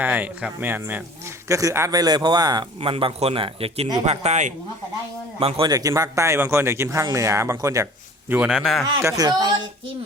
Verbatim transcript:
ใช่ครับแม่นแม่นก็คืออัดไว้เลยเพราะว่ามันบางคนอ่ะอยากกินอยู่ภาคใต้บางคนอยากกินภาคใต้บางคนอยากกินภาคเหนือบางคนอยากอยู่นั้นนะก็คือ